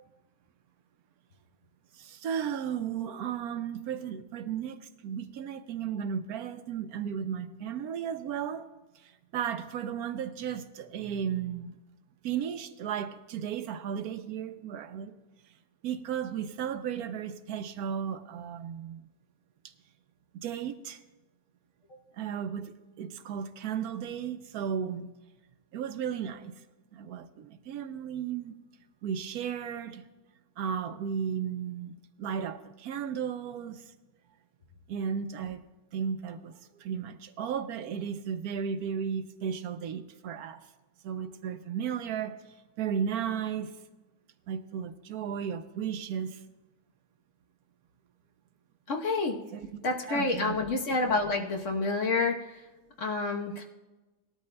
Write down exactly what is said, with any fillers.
So, um, for the for the next weekend, I think I'm gonna rest and, and be with my family as well. But for the one that just um, finished, like today is a holiday here where I live, because we celebrate a very special um, date. Uh, with it's called Candle Day, so it was really nice. I was with my family. We shared. Uh, we mm, light up the candles, and I think that was pretty much all. But it is a very, very special date for us. So it's very familiar, very nice, like full of joy, of wishes. Okay, So that's great. Uh, what you said about like the familiar um,